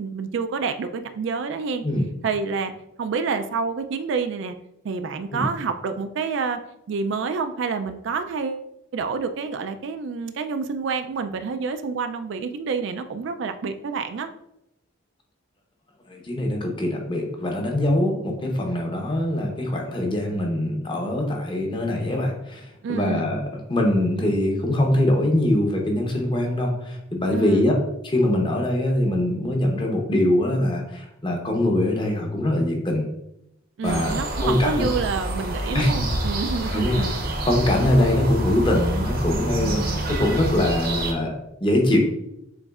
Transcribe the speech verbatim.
mình chưa có đạt được cái cảnh giới đó hen. Ừm. Thì là hông biết là sau cái chuyến đi này nè, thì bạn có Ừm. học được một cái, ơ, gì mới hông? Hay là mình có thay đổi được cái, gọi là, cái, ưm, cái nhân sinh quan của mình về thế giới xung quanh hông? Vì cái chuyến đi này nó cũng rất là đặc biệt với bạn á. Chuyến đi nó cực kỳ đặc biệt và nó đánh dấu một cái phần nào đó là cái khoảng thời gian mình ở tại nơi này á bạn. Ừm. Và mình thì cũng không thay đổi nhiều về cái nhân sinh quan đâu, tại vì Ừm. á, khi mà mình ở đây á thì mình mới nhận ra một điều á là là con người ở đây họ cũng rất là nhiệt tình Ừm, và nó cũng phong hổng có cảnh như là mình nghĩ, đúng hông? Ừm. đúng rồi, phong cảnh ở đây nó cũng hữu tình, nó cũng, ơ, nó cũng rất là là dễ chịu.